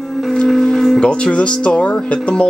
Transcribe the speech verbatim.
Go through this door, hit the mold.